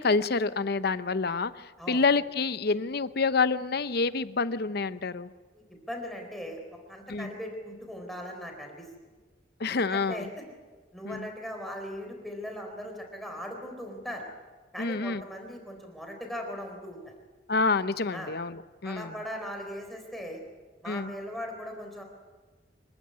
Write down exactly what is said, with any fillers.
Culture అనే దాని వల్ల అవును. పిల్లలకి ఎన్ని ఉపయోగాలున్నాయి? ఏవి ఇబ్బందులున్నాయంటారు? ఇబ్బందులంటే ఒక కంట హ్మ్. కనిపెట్టుకుంటూ ఉండాలని నాకనిపిస్తుంది. ఎందుకంటే ఆ! హ్మ్. నువ్వన్నట్టుగా వాళ్ళ ఈడు పిల్లలందరూ చక్కగా ఆడుకుంటూ ఉంటారు. కానీ హ్మ్. హ్మ్. కొంతమంది కొంచెం మొరటుగా కూడా ఉంటూ ఉంటారు. ఆ! ఆ! నిజమండి. అవును. పడా హ్మ్. పడా నాలుగేసేస్తే మా హ్మ్. పిల్లవాడు కూడా కొంచెం